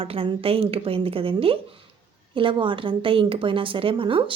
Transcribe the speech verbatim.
Water అంతా ఇంకిపోయింది కదండి. ఇలా వాటర్ అంతా ఇంకిపోయినా సరే మనం